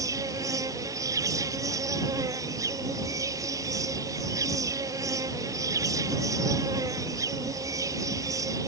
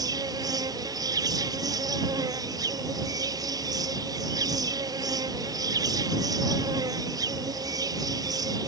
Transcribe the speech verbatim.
(no speech)